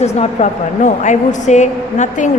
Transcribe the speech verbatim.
is not proper. No, I would say nothing